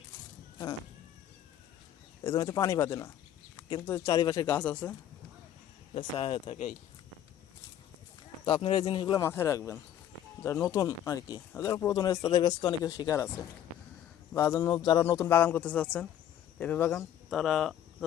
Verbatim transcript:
হ্যাঁ, এই জমিতে পানি বাঁধে না, কিন্তু চারিপাশে গাছ আছে, ছায়া হয়ে থাকে। এই তো আপনারা এই জিনিসগুলো মাথায় রাখবেন, যারা নতুন আর কি, যারা পুরাতন হয়েছে তাদের কাছে তো অনেক কিছু শিকার আছে, বা যারা নতুন বাগান করতে চাচ্ছেন পেঁপে বাগান, তারা